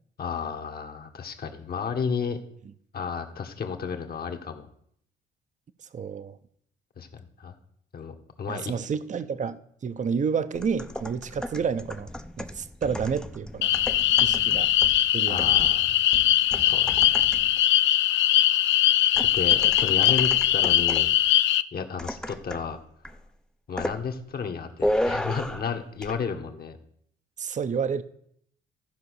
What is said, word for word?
ああ、確かに。周りに、うん、ああ、助け求めるのはありかも。そう。確かにな。でも、お前、い、だからその吸いたいとかいうこの誘惑にこの打ち勝つぐらいのこのなんか吸ったらダメっていうこの意識が出るように。ああ、そうだね。だって、それやめるっつったのに、いや、あの、吸っとったら、お前なんで吸っとるんやってなる、言われるもんね。そう言われる。